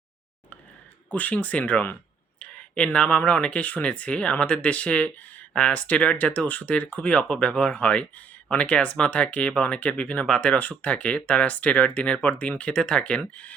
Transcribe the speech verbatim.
Cushing syndrome এর নাম আমরা অনেকেই শুনেছি। আমাদের দেশে আ স্টেরয়েড জাতীয় ওষুধের খুবই অপব্যবহার হয়। অনেকে অ্যাজমা থাকে বা অনেকের বিভিন্ন বাতের অসুখ থাকে। তারা স্টেরয়েড দিনের পর দিন খেতে থাকেন।